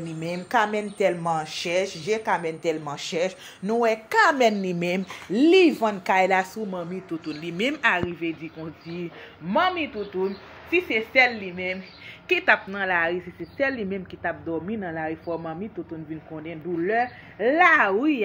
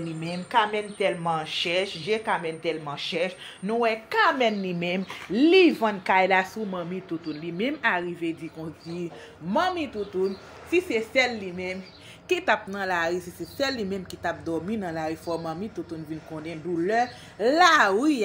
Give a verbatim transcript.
li même Carmen tellement cherche, j'ai Carmen tellement cherche, nous est Carmen li même, li vend Kayla sous Mami Toutoun, li même arrivé dit qu'on dit Mami Toutoun, si c'est celle li même qui tape dans la rue, si c'est celle li même qui tape dormi dans la rue, faut Mami Toutoun vinn connaître douleur la oui.